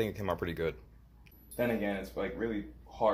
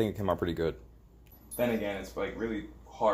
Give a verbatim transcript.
think it came out pretty good. Then again, it's like really hard